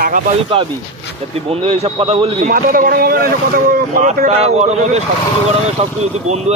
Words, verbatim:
টাকা পাবি পাবি, তুই বন্ধু এইসব কথা বলবি, মাথাটা গরম হবে না, সব কথা গরম হবে, সবকিছু গরম হবে, সবকিছু বন্ধু